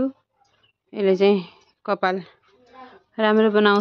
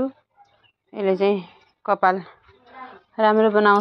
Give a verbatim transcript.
यसले चाहिँ कपाल राम्रो बनाउँछ।